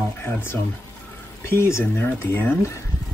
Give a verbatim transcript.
I'll add some peas in there at the end.